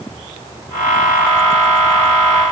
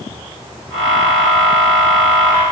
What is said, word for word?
(no speech)